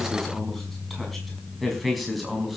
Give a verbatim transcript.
They're almost touched. Their faces almost